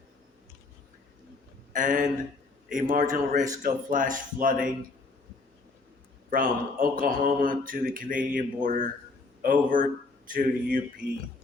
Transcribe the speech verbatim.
and a marginal risk of flash flooding from Oklahoma to the Canadian border over to the U P.